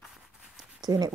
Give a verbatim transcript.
doing it